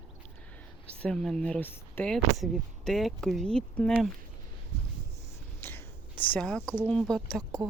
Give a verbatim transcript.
Все в мене росте, цвіте, квітне. Ця клумба також.